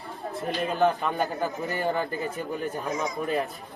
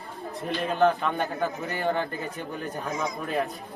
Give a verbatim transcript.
ছেলেগুলা কান্নাকাটা করে ওরা ডেকেছে, বলেছে হামা পড়ে আছে।